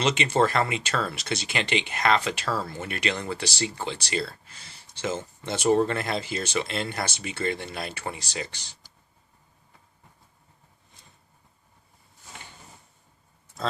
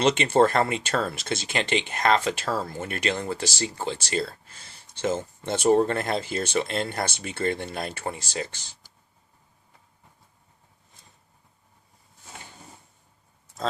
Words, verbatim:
looking for how many terms, because you can't take half a term when you're dealing with the sequence here. So that's what we're going to have here. So n has to be greater than nine twenty-six.